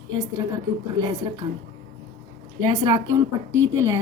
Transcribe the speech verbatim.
ਇਸ ਤਰ੍ਹਾਂ ਕਰਕੇ ਉੱਪਰ ਲੈਸ ਰੱਖਾਂਗੇ। ਲੈਸ ਰੱਖ ਕੇ ਹੁਣ ਪੱਟੀ ਤੇ ਲੈਸ